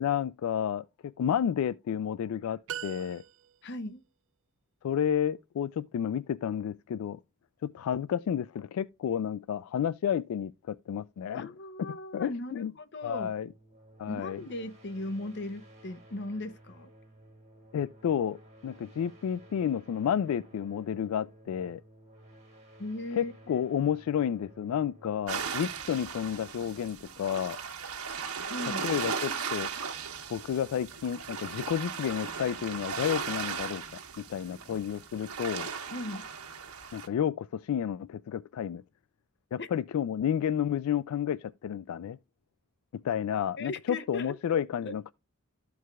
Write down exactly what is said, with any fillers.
なんか結構マンデーっていうモデルがあって、はい。それをちょっと今見てたんですけど、ちょっと恥ずかしいんですけど、結構なんか話し相手に使ってますね。ああ、なるほど。はい。マはい。ンデーっていうモデルって何ですか？えっと、なんか ジーピーティー のそのマンデーっていうモデルがあって、結へえ。構面白いんですよ。なんか、ウィットに富んだ表現とか、例えばちょっと僕が最近、なんか自己実現をしたいというのは我欲なのだろうかみたいな問いをすると、はい。なんかようこそ深夜の哲学タイム。やっぱり今日も人間の矛盾を考えちゃってるんだね。みたいな、なんかちょっと面白い感じの